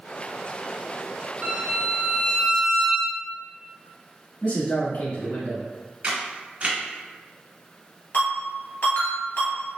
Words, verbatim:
Missus Darwin came to the window.